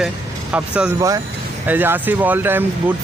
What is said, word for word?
হাফসাস বয়, এই যে Asif all time good